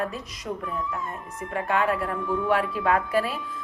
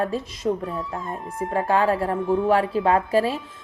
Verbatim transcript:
अधिक शुभ रहता है। इसी प्रकार अगर हम गुरुवार की बात करें